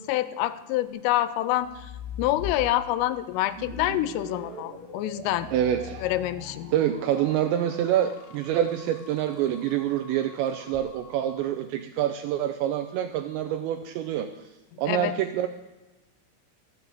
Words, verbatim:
set aktı bir daha falan. "Ne oluyor ya?" falan dedim. Erkeklermiş o zaman o. O yüzden Evet. görememişim. Tabii kadınlarda mesela güzel bir set döner böyle. Biri vurur, diğeri karşılar, o kaldırır, öteki karşılar falan filan. Kadınlarda bu akış oluyor. Ama Evet. erkekler